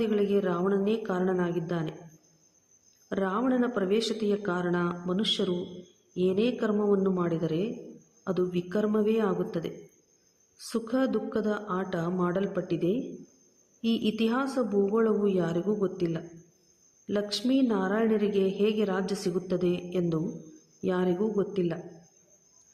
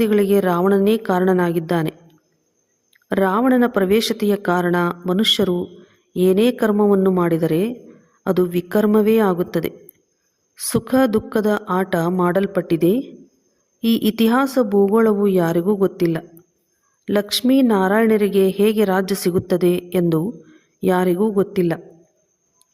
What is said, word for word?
ಗಳಿಗೆ ರಾವಣನೇ ಕಾರಣನಾಗಿದ್ದಾನೆ. ರಾವಣನ ಪ್ರವೇಶತೆಯ ಕಾರಣ ಮನುಷ್ಯರು ಏನೇ ಕರ್ಮವನ್ನು ಮಾಡಿದರೆ ಅದು ವಿಕರ್ಮವೇ ಆಗುತ್ತದೆ. ಸುಖ ದುಃಖದ ಆಟ ಮಾಡಲ್ಪಟ್ಟಿದೆ. ಈ ಇತಿಹಾಸ ಭೂಗೋಳವು ಯಾರಿಗೂ ಗೊತ್ತಿಲ್ಲ. ಲಕ್ಷ್ಮೀನಾರಾಯಣರಿಗೆ ಹೇಗೆ ರಾಜ್ಯ ಸಿಗುತ್ತದೆ ಎಂದು ಯಾರಿಗೂ ಗೊತ್ತಿಲ್ಲ.